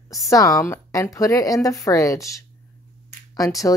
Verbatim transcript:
some and put it in the fridge until